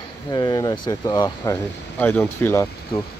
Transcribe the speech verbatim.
and I said, oh, I, I don't feel up to